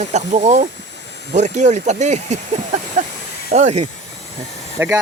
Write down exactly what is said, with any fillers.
Ang takbo ko, burkyo, lipat din. Oy,